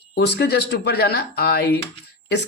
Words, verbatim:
उसके जस्ट ऊपर जाना आई।